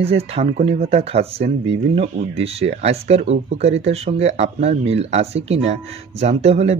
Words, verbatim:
যে থানকুনি পাতা খাচ্ছেন বিভিন্ন উদ্দেশ্যে, আজকের উপকারিতার সঙ্গে আপনার মিল আছে কিনা জানতে হলে